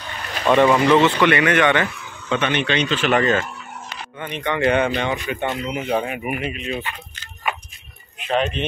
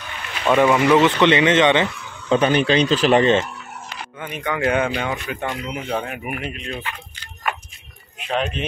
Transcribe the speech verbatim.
और अब हम लोग उसको लेने जा रहे हैं। पता नहीं कहीं तो चला गया है, पता नहीं कहाँ गया है। मैं और श्वेता हम दोनों जा रहे हैं ढूंढने के लिए उसको, शायद यही